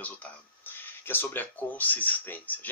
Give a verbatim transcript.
resultado, que é sobre a consistência.